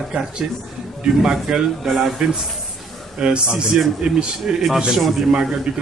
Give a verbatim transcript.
quartier du Magal de la vingt-sixième émission du Magal du